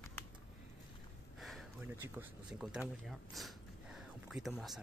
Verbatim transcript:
Bueno chicos, nos encontramos ya un poquito más